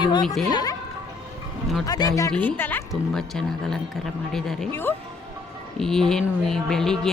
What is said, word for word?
View ಇದೆ ನೋಡ್ತಾ ಇರಿ. ತುಂಬ ಚೆನ್ನಾಗಿ ಅಲಂಕಾರ ಮಾಡಿದ್ದಾರೆ. ಏನು ಈ ಬೆಳಿಗ್ಗೆ